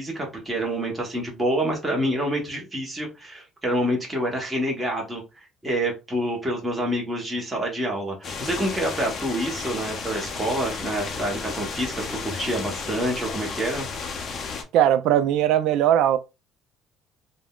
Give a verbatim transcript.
física, porque era um momento assim de boa, mas para mim era um momento difícil, porque era um momento que eu era renegado é, por, pelos meus amigos de sala de aula. Não sei como que era pra tu isso na época da escola, na época da educação física, tu curtia bastante, ou como é que era? Cara, pra mim era a melhor aula.